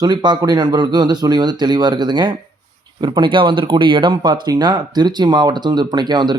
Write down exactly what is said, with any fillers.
சுழி பார்க்கக்கூடிய நண்பர்களுக்கு வந்து சுழி வந்து தெளிவாக இருக்குதுங்க. விற்பனைக்காக வந்திருக்கக்கூடிய இடம் பார்த்தீங்கன்னா திருச்சி மாவட்டத்தில் விற்பனைக்காக வந்திருக்கு.